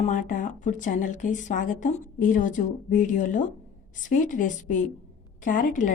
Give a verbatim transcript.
మాట ఫుడ్ ఛానల్కి స్వాగతం. ఈరోజు వీడియోలో స్వీట్ రెసిపీ క్యారెట్